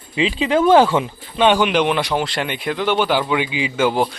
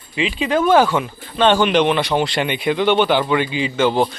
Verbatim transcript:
গিট কি দেবো এখন? না এখন দেবো না, সমস্যা নেই, খেতে দেবো তারপরে গিট দেবো।